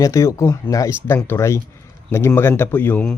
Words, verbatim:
Natuyo ko na isdang turay. Naging maganda po yung